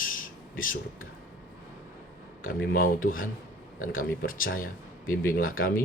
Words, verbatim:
di surga. Kami mau Tuhan, dan kami percaya, bimbinglah kami